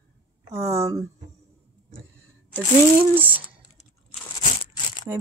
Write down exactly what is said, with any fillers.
Um, the greens, maybe